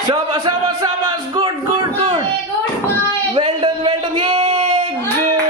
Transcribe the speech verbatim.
Sabas, sabas, sabas. Good, good, good. Well done, well done. Yay! Good.